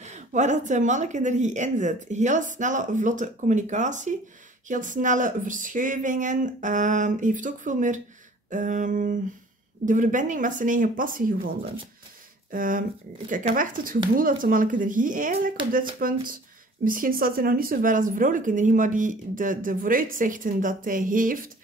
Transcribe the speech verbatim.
waar dat de mannelijke energie in zit. Heel snelle, vlotte communicatie. Heel snelle verschuivingen. Um, heeft ook veel meer um, de verbinding met zijn eigen passie gevonden. Um, ik, ik heb echt het gevoel dat de mannelijke energie eigenlijk op dit punt... Misschien staat hij nog niet zo ver als de vrouwelijke energie, maar die, de, de vooruitzichten dat hij heeft,